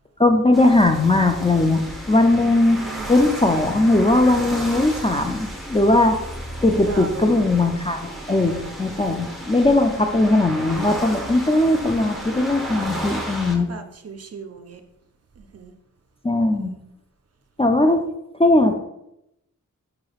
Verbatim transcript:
ก็ไม่ได้ห่างมากอะไรเงี้ยวันหนึ่งเว้นสองหรือว่าวันหนึ่งเว้นสามหรือว่าติดติดติดก็มีบางครั้งเออแล้วแต่ไม่ได้บังคับเองขนาดนั้นเราต้องแบบต้องนั่งสมาธิต้องนั่งสมาธิอะไรเงี้ยแบบชิวๆอย่างเงี้ยอือหือใช่แต่ว่าถ้าอยาก